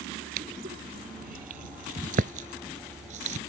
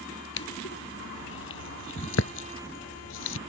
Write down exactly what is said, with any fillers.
(no speech)